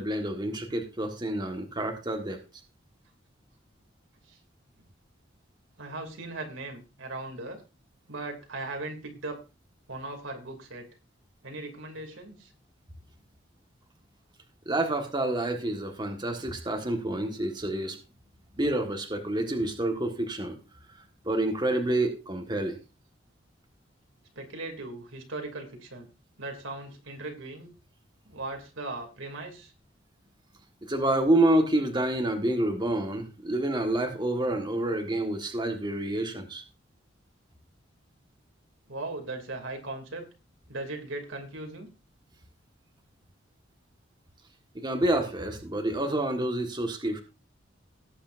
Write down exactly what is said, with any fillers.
blend of intricate plotting and character depth. I have seen her name around, uh, but I haven't picked up one of her books yet. Any recommendations? Life After Life is a fantastic starting point. It's a s- bit of a speculative historical fiction, but incredibly compelling. Speculative historical fiction. That sounds intriguing. What's the premise? It's about a woman who keeps dying and being reborn, living her life over and over again with slight variations. Wow, that's a high concept. Does it get confusing? It can be at first, but the author handles it so skillfully